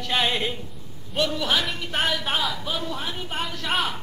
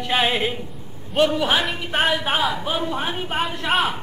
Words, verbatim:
वो रूहानी मिसालदार, वो रूहानी बादशाह